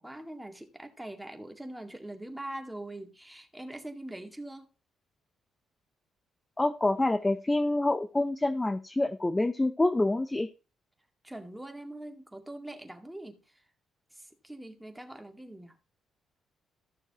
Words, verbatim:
quá nên là chị đã cày lại bộ chân hoàn chuyện lần thứ ba rồi. Em đã xem phim đấy chưa? Ô, có phải là cái phim Hậu cung甄嬛truyện của bên Trung Quốc đúng không chị? Chuẩn luôn em ơi, có Tôn Lệ đóng ấy. S- cái gì người ta gọi là cái gì nhỉ?